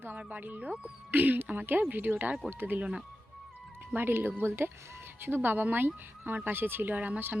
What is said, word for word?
আমার বাড়ির লোক আমাকে ভিডিওটা আর করতে দিল না। বাড়ির লোক বলতে শুধু বাবা মাই আমার পাশে ছিল, আর আমার স্বামী